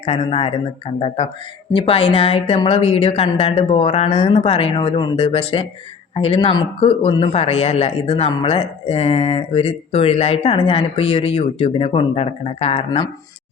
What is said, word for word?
ാനൊന്നും ആരും നിൽക്കണ്ട കേട്ടോ. ഇനിയിപ്പോൾ അതിനായിട്ട് നമ്മളെ വീഡിയോ കണ്ടാണ്ട് ബോറാണ് എന്ന് പറയണവരും ഉണ്ട്. പക്ഷേ അതിൽ നമുക്ക് ഒന്നും പറയാനല്ല. ഇത് നമ്മളെ ഒരു തൊഴിലായിട്ടാണ് ഞാനിപ്പോൾ ഈ ഒരു യൂട്യൂബിനെ കൊണ്ടു നടക്കുന്നത്. കാരണം